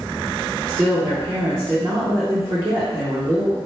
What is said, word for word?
Still, their parents did not let them forget they were little